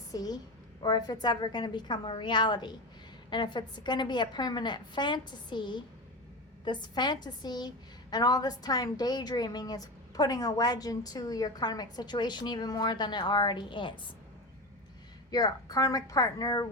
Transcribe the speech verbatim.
fantasy or if it's ever going to become a reality. And if it's going to be a permanent fantasy, this fantasy and all this time daydreaming is putting a wedge into your karmic situation even more than it already is. Your karmic partner